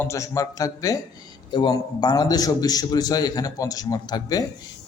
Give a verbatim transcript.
পঞ্চাশ মার্ক থাকবে এবং বাংলাদেশ ও বিশ্ব পরিচয় এখানে পঞ্চাশ মার্ক থাকবে।